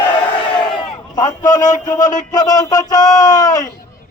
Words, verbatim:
ছাত্রলীগ যুবলীগকে বলতে চাই